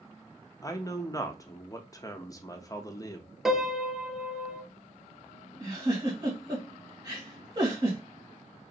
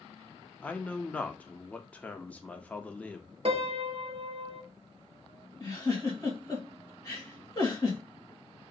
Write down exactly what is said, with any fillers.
I know not on what terms my father lived.